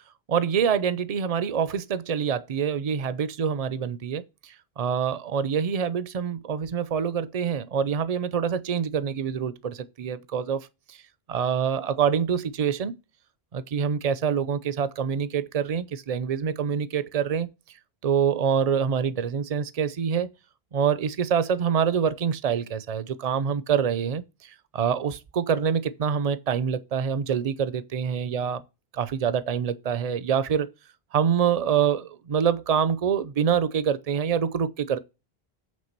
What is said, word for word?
और ये आइडेंटिटी हमारी ऑफ़िस तक चली आती है, ये हैबिट्स जो हमारी बनती है। अ, और यही हैबिट्स हम ऑफ़िस में फ़ॉलो करते हैं और यहाँ पे हमें थोड़ा-सा चेंज करने की भी ज़रूरत पड़ सकती है because of a, according to situation अ, कि हम कैसा लोगों के साथ कम्युनिकेट कर रहे हैं, किस लैंग्वेज में कम्युनिकेट कर रहे हैं, तो और हमारी ड्रेसिंग सेंस कैसी है और इसके साथ-साथ हमारा जो वर्किंग स्टाइल कैसा है, जो काम हम कर रहे हैं अ, उसको करने में कितना हमें टाइम लगता है, हम जल्दी कर देते हैं या काफ़ी ज़्यादा टाइम लगता है या फिर हम अ, मतलब काम को बिना रुके करते हैं या रुक-रुक के कर